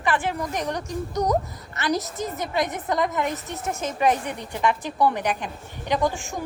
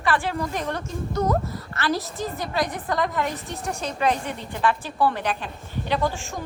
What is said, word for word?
কাজের মধ্যে এগুলো কিন্তু আনস্টিচ যে প্রাইসে সেল হয় ভ্যারি স্টিচটা সেই প্রাইসে দিচ্ছে, তার চেয়ে কমে। দেখেন এটা কত সুন্দর